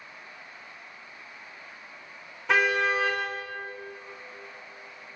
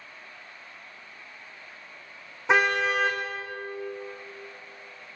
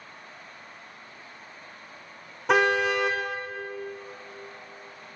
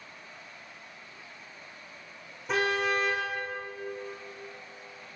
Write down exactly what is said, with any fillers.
(no speech)